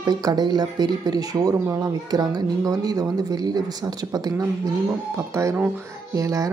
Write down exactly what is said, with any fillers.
போய் கடையில் பெரிய பெரிய ஷோரூம்லலாம் விற்கிறாங்க. நீங்கள் வந்து இதை வந்து வெளியில் விசாரித்து பார்த்திங்கன்னா மினிமம் பத்தாயிரம் ஏழாயிரம்